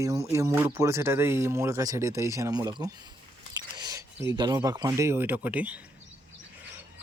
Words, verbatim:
ఈ మూడు పూల చెట్టు అయితే ఈ మూలక చెట్టు అయితే ఈశాన్య మూలకు ఈ గడమ పక్క పంట ఇటొకటి